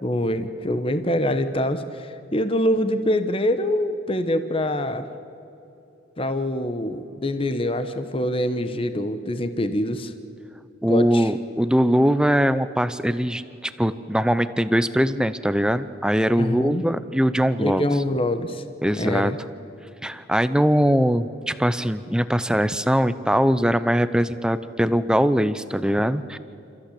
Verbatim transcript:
Foi, jogo bem pegado e tal. E o do Luva de Pedreiro perdeu pra, pra o Dembélé, eu acho que foi o D M G do Desimpedidos. GOT. O, o do Luva é uma parte. Ele, tipo, normalmente tem dois presidentes, tá ligado? Aí era o Luva Uhum. e o John E o Vlogs. John Vlogs. Exato. É. Aí no, tipo assim, indo pra seleção e tal, era mais representado pelo Gaules, tá ligado?